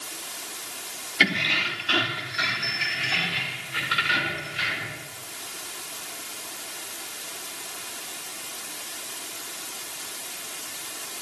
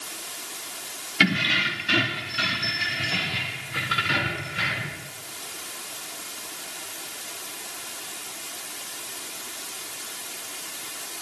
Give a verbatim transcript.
(no speech)